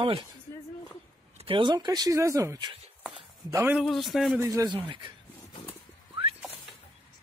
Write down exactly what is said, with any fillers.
Амел, къде знам как ще излезем, човек? Давай да го заснеме да излезем нека.